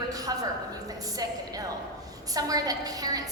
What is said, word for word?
recover when you've been sick and ill, somewhere that parents